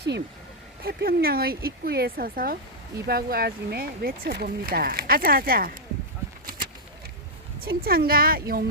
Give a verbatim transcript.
태평양의 입구에 서서 이바구 아짐에 외쳐봅니다. 아자아자. 칭찬과 용